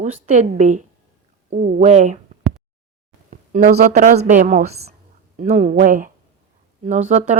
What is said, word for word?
Usted ve, u ve. Nosotros vemos, no ve. Nosotros